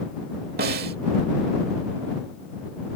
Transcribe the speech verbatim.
(no speech)